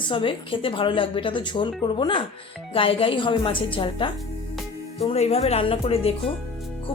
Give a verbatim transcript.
হবে, খেতে ভালো লাগবে। এটা তো ঝোল করব না, গায়ে গায়ে হবে মাছের ঝালটা। তোমরা এইভাবে রান্না করে দেখো।